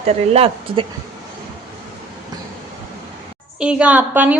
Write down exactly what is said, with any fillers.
ಈ ಥರ ಎಲ್ಲ ಆಗ್ತಿದೆ. ಈಗ ಪನಿ